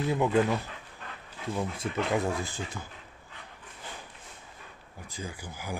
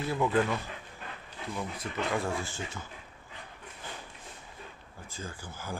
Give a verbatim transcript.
Nie mogę, no. Tu wam chcę pokazać jeszcze to. Patrzcie jaką halę.